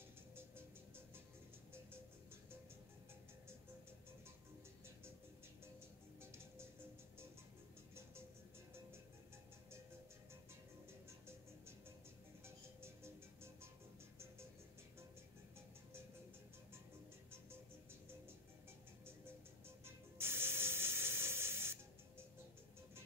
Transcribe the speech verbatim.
(no speech)